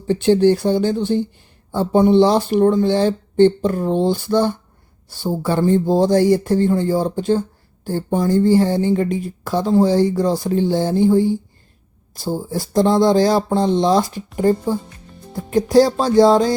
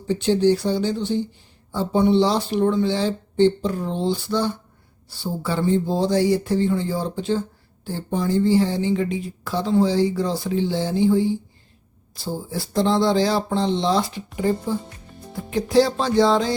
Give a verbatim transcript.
ਪਿੱਛੇ ਦੇਖ ਸਕਦੇ ਤੁਸੀਂ ਆਪਾਂ ਨੂੰ ਲਾਸਟ ਲੋਡ ਮਿਲਿਆ ਹੈ ਪੇਪਰ ਰੋਲਸ ਦਾ। ਸੋ ਗਰਮੀ ਬਹੁਤ ਆਈ ਇੱਥੇ ਵੀ ਹੁਣ ਯੂਰਪ 'ਚ, ਅਤੇ ਪਾਣੀ ਵੀ ਹੈ ਨਹੀਂ, ਗੱਡੀ 'ਚ ਖ਼ਤਮ ਹੋਇਆ ਸੀ, ਗਰੋਸਰੀ ਲੈ ਨਹੀਂ ਹੋਈ। ਸੋ ਇਸ ਤਰ੍ਹਾਂ ਦਾ ਰਿਹਾ ਆਪਣਾ ਲਾਸਟ ਟ੍ਰਿਪ। ਅਤੇ ਕਿੱਥੇ ਆਪਾਂ ਜਾ ਰਹੇ